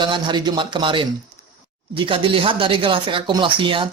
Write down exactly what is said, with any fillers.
dengan hari Jumat kemarin. Jika dilihat dari grafik akumulasinya,